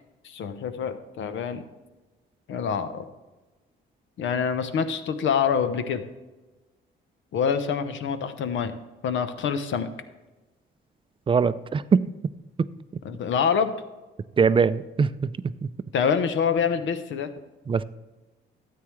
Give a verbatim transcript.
السلحفة، تعبان، العقرب. يعني انا ما سمعتش صوت العقرب قبل كده ولا السمك عشان هو تحت المية، فانا هختار السمك. غلط. العقرب. التعبان. تعبان مش هو بيعمل بيست ده؟ بس